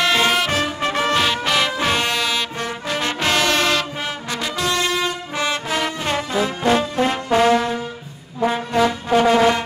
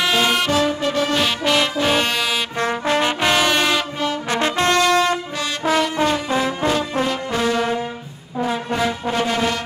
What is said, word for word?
(no speech)